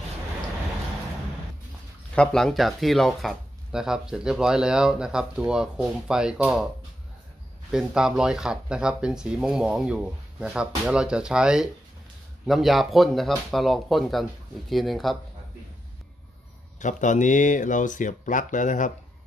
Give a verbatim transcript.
ครับหลังจากที่เราขัดนะครับเสร็จเรียบร้อยแล้วนะครับตัวโคมไฟก็เป็นตามรอยขัดนะครับเป็นสีมองมองอยู่นะครับเดี๋ยวเราจะใช้น้ำยาพ่นนะครับมาลองพ่นกันอีกทีหนึ่งครับครับตอนนี้เราเสียบปลั๊กแล้วนะครับ